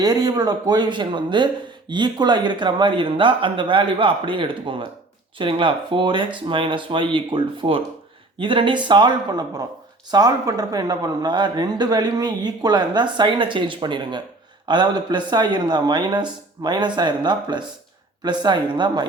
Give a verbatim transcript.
வேரியபிளோட coefficient வந்து ஈக்குவலாக இருக்கிற மாதிரி இருந்தால் அந்த வேல்யூவை அப்படியே எடுத்துக்கோங்க. சரிங்களா? Four X minus Y equal to four. இது ரெண்டையும் சால்வ் பண்ண போகிறோம். சால்வ் பண்ணுறப்ப என்ன பண்ணணும்னா ரெண்டு வேல்யூமே ஈக்குவலாக இருந்தால் சைனை சேஞ்ச் பண்ணிடுங்க. அதாவது ப்ளஸ்ஸாக இருந்தால் மைனஸ், மைனஸாக இருந்தால் ப்ளஸ், ப்ளஸ்ஸாக இருந்தால் மைனஸ்.